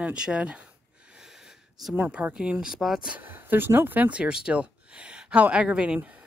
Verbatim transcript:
shed. Some more parking spots. There's no fence here still. How aggravating.